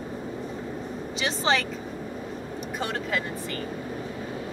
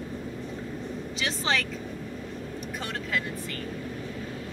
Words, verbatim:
Just like codependency.